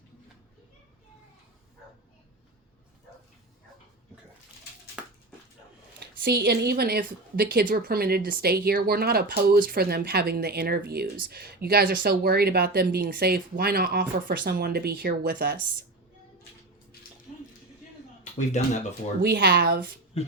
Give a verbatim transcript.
See, and even if the kids were permitted to stay here, we're not opposed for them having the interviews. You guys are so worried about them being safe. Why not offer for someone to be here with us? We've done that before. We have.